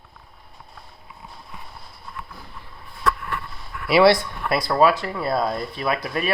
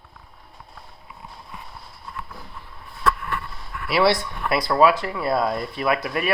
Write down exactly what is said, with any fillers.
Anyways, thanks for watching. Uh, if you liked the video,